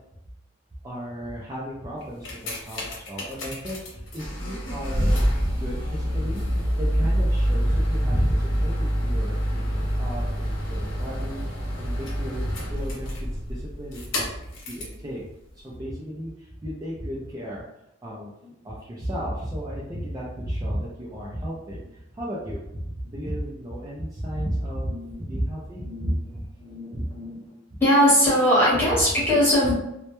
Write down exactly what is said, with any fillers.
are having problems with their child as well. And I think if you are good physically, it kind of shows that you have discipline with your uh, with your body and with your you know, your kids discipline is what you take. So basically you take good care of, of yourself. So I think that would show that you are healthy. How about you? Do you know any signs of being healthy? Yeah, so I guess because of